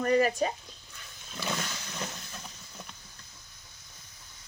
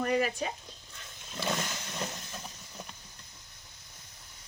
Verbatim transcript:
হয়ে গেছে।